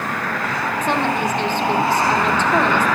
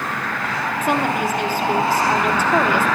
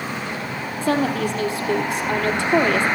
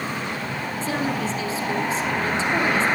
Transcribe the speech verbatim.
Some of these new sports are notorious